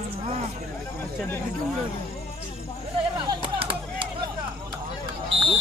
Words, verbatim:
अच्छा